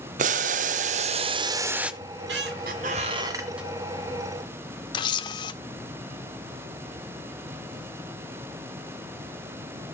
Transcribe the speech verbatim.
(no speech)